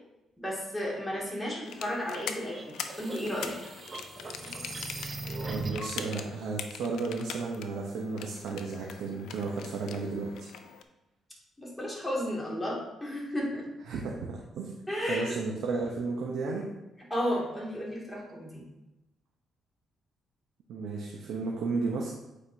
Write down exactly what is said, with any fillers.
بس ما نسيناش نتفرج على ايه في الاخر. انتوا ايه رايك؟ بص هتفرج مثلا على فيلم اسف على الازعاج اللي انا بتفرج عليه دلوقتي. بس بلاش حزن. الله. خلاص بتتفرج على فيلم كوميدي يعني؟ اه قلت لي اقتراح كوميدي. ماشي، فيلم كوميدي مصري.